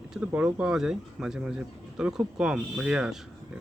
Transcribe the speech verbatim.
এটা তো বড় পাওয়া যায় মাঝে মাঝে, তবে খুব কম, রেয়ার।